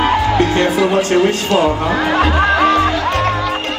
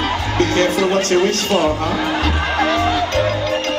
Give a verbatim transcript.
Be careful what you wish for, huh?